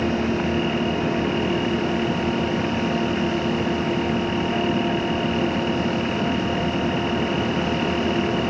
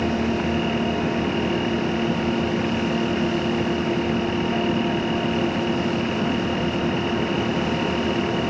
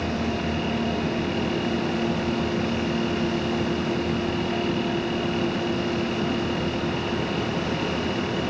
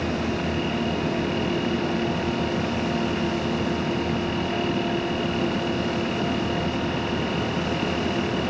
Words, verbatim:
(no speech)